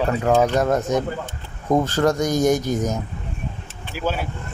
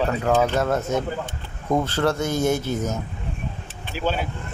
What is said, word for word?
Contrast है। वैसे खूबसूरत यही चीज़ें हैं।